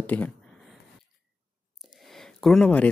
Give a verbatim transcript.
हैं। Corona virus